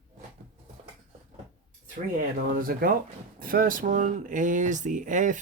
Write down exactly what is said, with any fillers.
Three air ballers I've got. First one is the A